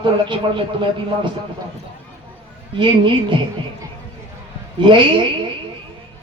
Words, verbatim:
तो लक्ष्मण मैं तुम्हें भी मार सकता हूं, ये नीत है। यही